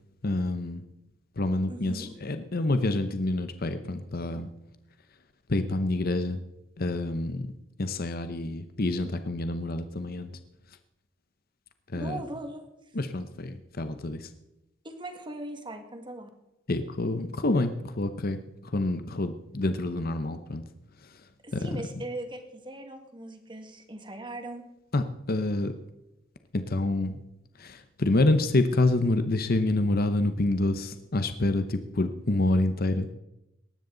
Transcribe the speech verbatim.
Ahm, provavelmente não conheces. É, é uma viagem de vinte minutos para ir, pronto, para, para ir para a minha igreja, ahm, ensaiar e, e ir jantar com a minha namorada também antes. Ah, Boa, boa, boa. mas pronto, foi, foi à volta disso. E como é que foi o ensaio? Canta lá. E correu, correu bem, correu ok, correu, correu dentro do normal, pronto. Sim, mas Ah, eh, o que é que fizeram? Que músicas ensaiaram? ah, ah, então, primeiro antes de sair de casa, demora- deixei a minha namorada no Pingo Doce à espera, tipo, por uma hora inteira.